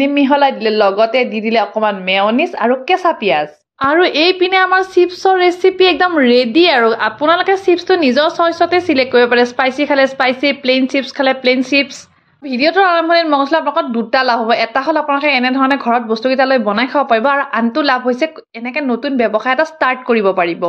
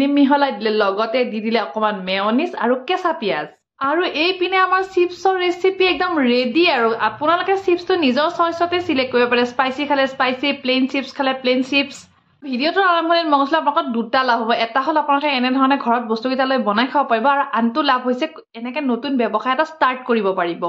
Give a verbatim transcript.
মিহলাই দিলে লগতে দি দিলে অকমান মেয়নিজ আৰু কেঁচা পিয়াজ আৰু এই পিনে আমাৰ চিপছৰ ৰেচিপি একদম ৰেডি আৰু আপোনালোকে চিপছটো নিজৰ চইচতে সিলেক্ট কৰিব পাৰে স্পাইসি খালে স্পাইসি প্লেন চিপছ খালে প্লেন চিপছ ভিডিঅ'টোৰ আৰম্ভণিত মগজলা আপোনাক দুটা লাভ হ'ব এটা হল আপোনালোকে এনে ধৰণে ঘৰত বস্তুকেইটা লৈ বনাই খাব পাৰিব আৰু আনটো লাভ হৈছে এনেকে নতুন ব্যৱসায় এটা ষ্টাৰ্ট কৰিব পাৰিব